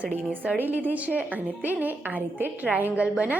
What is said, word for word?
સળીને સળી લીધી છે અને તેને આ રીતે ટ્રાયેંગલ બનાવી